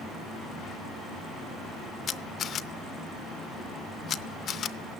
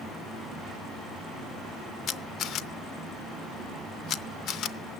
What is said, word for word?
(no speech)